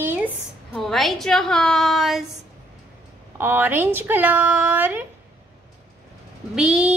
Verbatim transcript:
means हवाई जहाज. Orange color. B